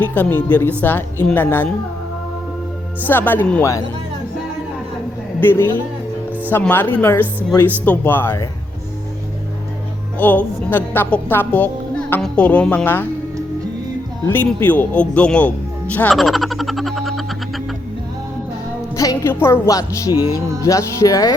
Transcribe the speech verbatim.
Kami diri sa Imnanan sa Balingwan, diri sa Mariners Restobar, o nagtapok-tapok ang puro mga limpyo o dungog. Charot. Thank you for watching. Just share